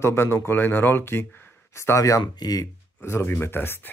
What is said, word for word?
to będą kolejne rolki. Wstawiam i zrobimy testy.